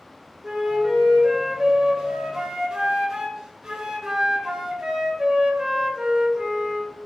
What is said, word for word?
(no speech)